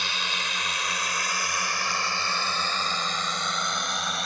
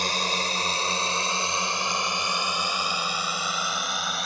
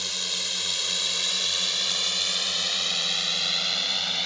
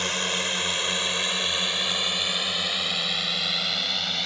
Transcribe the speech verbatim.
(no speech)